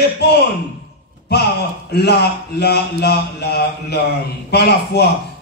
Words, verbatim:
répondre par la, la, la, la, la, par la foi.